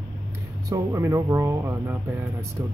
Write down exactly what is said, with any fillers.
So, I mean, overall, uh, not bad. I still